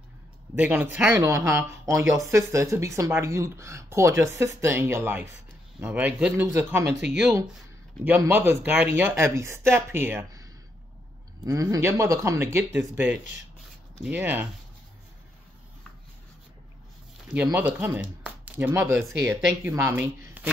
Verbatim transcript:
They're going to turn on her, on your sister. It could be somebody you called your sister in your life. All right? Good news is coming to you. Your mother's guiding your every step here. Mm-hmm. Your mother coming to get this bitch. Yeah. Your mother coming. Your mother is here. Thank you, Mommy.